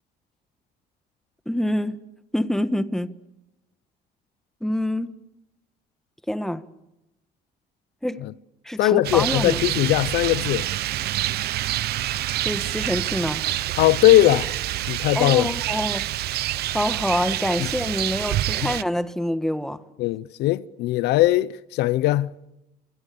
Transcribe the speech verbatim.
Mhm.嗯，天呐。是嗯，是三个字，我厨房用的。再提醒一下三个字。是吸尘器吗？哦，对了，你太棒了。哦哦，好好啊，感谢你没有出太难的题目给我。嗯，行，你来想一个。